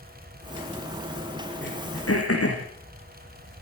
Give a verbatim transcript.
(no speech)